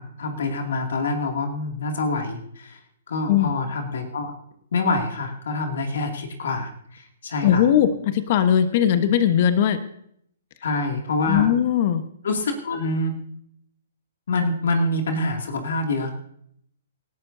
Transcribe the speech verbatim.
อ ทำไปทำมาตอนแรกเราว่า อืม น่าจะไหว ก็พออืม ทำไปก็ไม่ไหวค่ะ ก็ทำได้แค่อาทิตย์กว่า ใช่คโอ้โ่ฮ! ะ อาทิตย์กว่าเลย ไม่ถึง อา ไม่ถึงเดือนด้วย ใช่ เพราะวอ่า๋อ รู้สึกมัน มัน มันมีปัญหาสุขภาพเยอะ